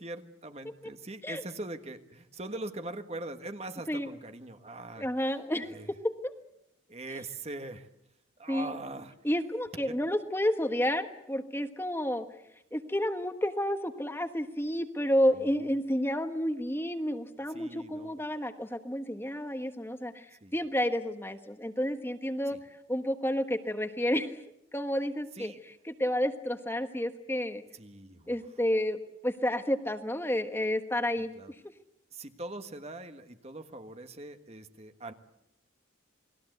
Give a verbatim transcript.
Ciertamente. Sí, es eso de que son de los que más recuerdas. Es más, hasta con Sí. cariño. Ah, Ajá. eh, ese. Sí, Ah. y es como que no los puedes odiar, porque es como, es que era muy pesada su clase, sí, pero e Ujú. enseñaba muy bien, me gustaba mucho Sí, cómo no. daba la o sea, cómo enseñaba y eso, ¿no? O sea, Sí. siempre hay de esos maestros. Entonces, sí entiendo Sí. un poco a lo que te refieres, como dices que Sí. que te va a destrozar si es que, Sí, uf. este, pues, aceptas, ¿no? Eh eh, estar Sí, ahí. claro. Si todo se da y la y todo favorece, este, a